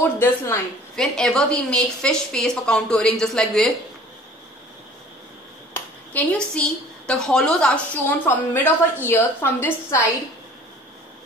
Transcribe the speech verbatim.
This line, whenever we make fish face for contouring, just like this, can you see the hollows are shown from mid of her ear, from this side